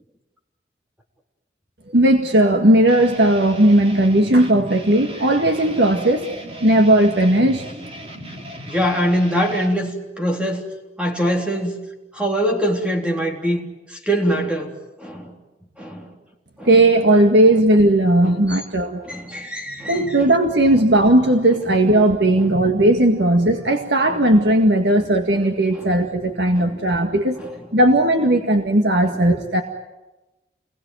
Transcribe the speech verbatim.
which uh, mirrors the human condition perfectly, always in process, never finished. Yeah, and in that endless process, our choices, however constrained they might be, still matter. They always will uh, matter. When freedom seems bound to this idea of being always in process, I start wondering whether certainty itself is a kind of trap because the moment we convince ourselves that